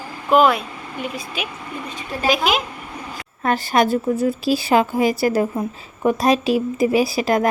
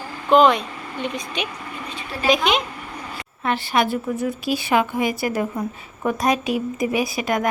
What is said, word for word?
কই লিপস্টিক দেখি। আর সাজুকুজুর কি শখ হয়েছে দেখুন, কোথায় টিপ দিবে সেটা